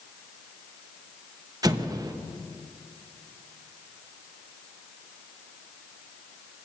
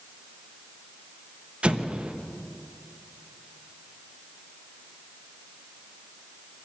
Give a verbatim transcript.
(no speech)